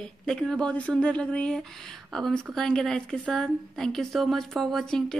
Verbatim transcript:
देखने में बहुत ही सुंदर लग रही है। अब हम इसको खाएंगे राइस के साथ। Thank you so much for watching.